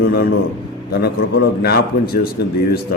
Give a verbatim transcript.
నన్ను తన కృపలో జ్ఞాపకం చేసుకుని దీవిస్తాడు.